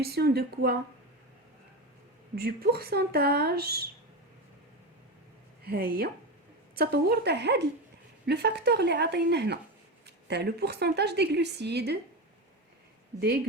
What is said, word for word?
De quoi? Du pourcentage. هيا تطور تاع هاد لو فاكتور اللي عطينا هنا تاع لو pourcentage des glucides des